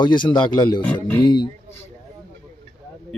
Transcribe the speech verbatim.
చేసిన దాఖలాలు లేవు సార్. మీ